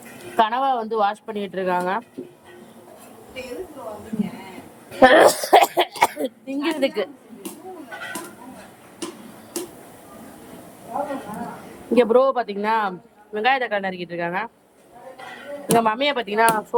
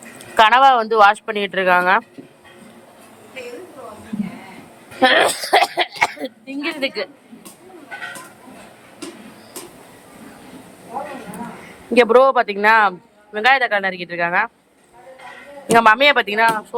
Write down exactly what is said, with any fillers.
கனவா வந்து வாஷ் பண்ணிட்டு இருக்காங்க. திங்கிறதுக்கு இங்க ப்ரோ பாத்தீங்கன்னா வெங்காய தக்காளி நறுக்கிட்டு இருக்காங்க. எங்க மம்மியை பாத்தீங்கன்னா